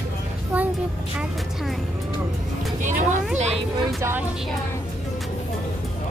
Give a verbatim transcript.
One group at a time. Do you know what flavors are here?